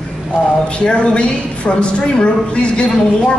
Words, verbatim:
Uh, Pierre Louis from Stream Room, please give him a warm